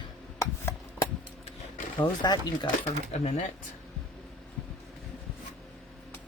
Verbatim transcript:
Close that ink up for a minute.